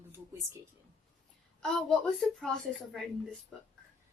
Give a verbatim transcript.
the book with Caitlin. Uh, what was the process of writing this book?